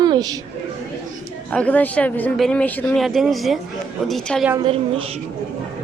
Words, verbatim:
İtalyanmış. Arkadaşlar bizim benim yaşadığım yer Denizli. O da İtalyanlarınmış.